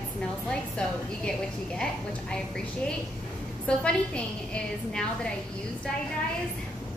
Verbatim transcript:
it smells like, so you get what you get, which I appreciate. So funny thing is, now that I use Dye Dyes,